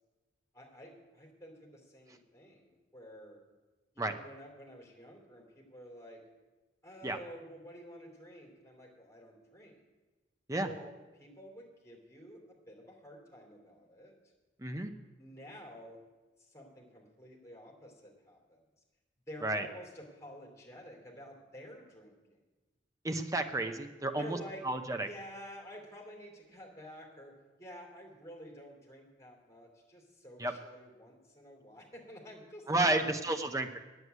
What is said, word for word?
I I I've been through the same thing where, you know, Right. when I when I was younger and people are like, Yeah. "Oh, well, what do you wanna drink?" And I'm like, "Well, I don't drink." Yeah. Well, people would give you a bit of a hard time about it. Mhm. Now, something completely opposite happens. They're Right. almost apologetic about their drinking. Isn't that crazy? They're They're almost like, apologetic. "Yeah, I probably need to cut back," or, "Yeah, I really don't drink that much, just Yep. socially once in a while." And I'm just Right, the like social drinker.